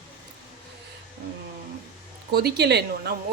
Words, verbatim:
கொதிக்கலை இன்னும்